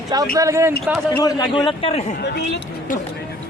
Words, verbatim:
Takot talaga yun. Nagulat ka rin. Nagulat.